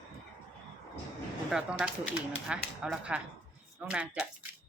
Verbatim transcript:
คนเราต้องรักตัวเองนะคะเอาละค่ะน้องนางจะ